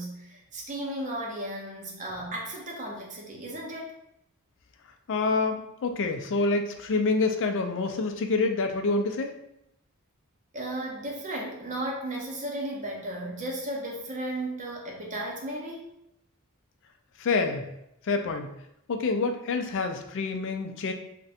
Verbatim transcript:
Streaming audience, uh, accept the complexity, isn't it? Uh, okay, so like streaming is kind of more sophisticated. That's what you want to say? Uh, different, not necessarily better, just a different uh, appetites, maybe. Fair, fair point. Okay, what else has streaming checked?